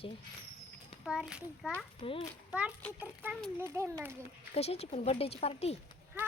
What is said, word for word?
Party का? Party तर चांगली देणार. कशाची पण? बर्थडेची पार्टी?